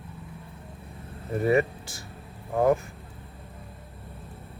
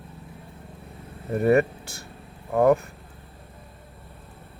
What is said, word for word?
rate of